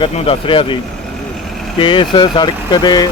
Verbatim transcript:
ਨੂੰ ਦੱਸ ਰਿਹਾ ਸੀ ਕਿ ਇਸ ਸੜਕ ਦੇ